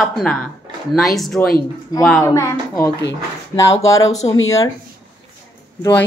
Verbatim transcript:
Apna, nice drawing. Thank wow. you, ma'am. Okay. Now Gaurav, show me your drawing.